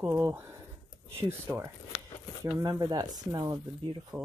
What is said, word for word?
school shoe store. If you remember that smell of the beautiful